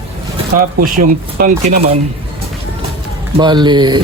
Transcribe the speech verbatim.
Tapos yung tangke naman, bali